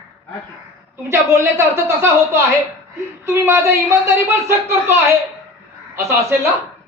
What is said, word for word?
तुमच्या बोलण्याचा अर्थ तसा होतो आहे तुम्ही माझा इमानदारी पण शक करतो आहे असं असेल ना?